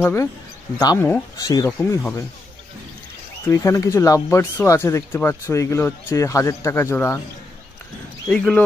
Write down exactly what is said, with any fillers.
হবে, দামও সেই রকমই হবে। তো এখানে কিছু লাভ বার্ডসও আছে দেখতে পাচ্ছ, এইগুলো হচ্ছে হাজার টাকা জোড়া। এইগুলো